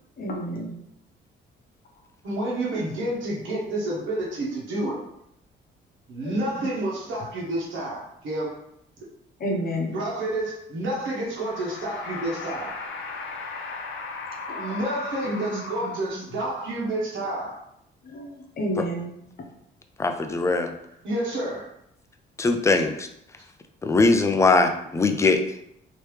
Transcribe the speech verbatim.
Amen. When you begin to get this ability to do it, nothing will stop you this time, Kim. Amen. Prophetess, nothing is going to stop you this time. Nothing that's going to stop you this time. Amen. Prophet Jarrell. Yes, sir. Two things. The reason why we get